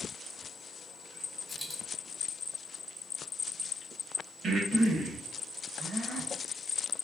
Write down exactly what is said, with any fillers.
(no speech)